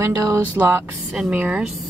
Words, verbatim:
Windows, locks, and mirrors.